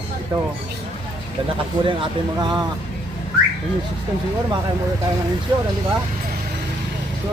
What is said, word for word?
Ito, dalakas mo rin ang ating mga immune system siguro, makakamulo tayo ng insure, di ba?